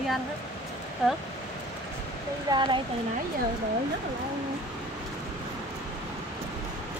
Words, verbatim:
Anh hả? Đi ra đây từ nãy giờ đợi rất là lâu.